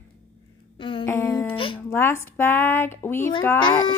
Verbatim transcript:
And, and last bag, we've got